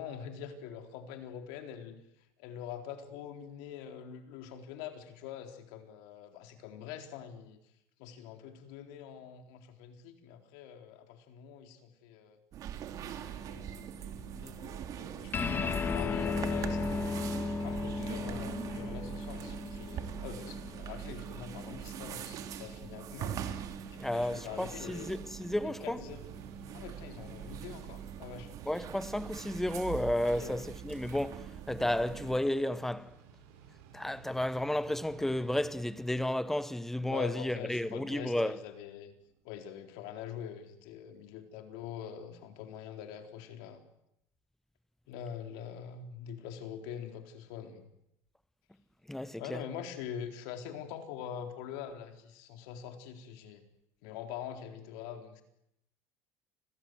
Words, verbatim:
On va dire que leur campagne européenne, elle, elle n'aura pas trop miné euh, le, le championnat parce que tu vois, c'est comme, euh, bah, c'est comme Brest. Hein, ils- je pense qu'ils ont un peu tout donné en, en Champions League, mais après, euh, à partir du moment où ils se sont fait, euh, après, je vais je vais remettre ce soir parce que ah, oui, parce qu'on a fait tout le monde, pardon, ça, ça a fini à combien? Euh, je Ça crois avait fait six six zéro, je crois. quatre zéro. Ah ouais, putain, ils ont osé encore. Ah vache. Ouais, je crois cinq ou six zéro, euh, ça s'est fini. Mais bon, t'as- tu voyais, enfin, t'as- t'avais vraiment l'impression que Brest, ils étaient déjà en vacances. Ils se disaient, bon, Ouais, vas-y, non, je allez, crois roue que libre. Brest, euh. ils avaient, ouais, ils avaient plus rien à jouer. Ils étaient euh, milieu de tableau, euh, enfin pas moyen d'aller accrocher la, la, la- des places européennes ou quoi que ce soit. Donc. Ouais, c'est Ouais, non, clair. mais moi je suis, je suis assez content pour, euh, pour Le Havre là, qui s'en soit sorti parce que j'ai mes grands-parents qui habitent au Havre, donc